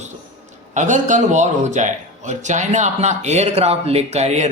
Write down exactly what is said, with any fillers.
अगर कल वॉर हो जाए और चाइना अपना एयरक्राफ्ट कैरियर